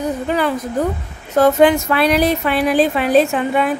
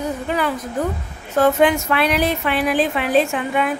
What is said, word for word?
second episode. So friends, finally finally finally Chandrayaan